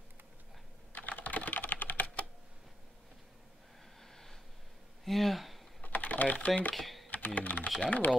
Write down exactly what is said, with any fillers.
Yeah, I think in general